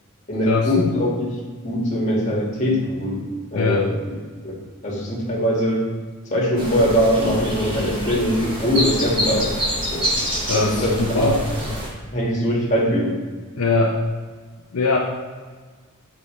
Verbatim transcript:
eine Krass. unglaublich gute Mentalität haben. Äh, Ja. also sind teilweise zwei Stunden vorher da, machen ihr so ein fettes Training, ohne das Ganze da. So. Und Krass. das war eigentlich so richtig Halbwiegen. Ja. Ja.